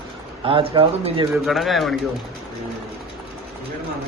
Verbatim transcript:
आजकल तो मुझे भी कड़ा गया बन गयो